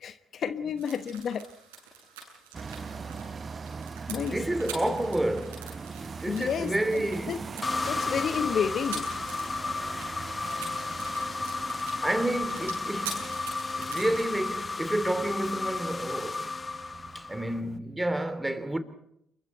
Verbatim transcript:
Can you imagine that? This Nice. is awkward. It's just Yes, very. that, that's very invading. I mean, it, it really like if you're talking with someone. who- I mean, yeah, like would